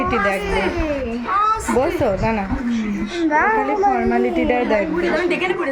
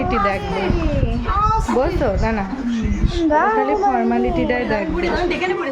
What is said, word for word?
দেখবে বসো না না খালি ফর্মালিটিটাই দেখবে।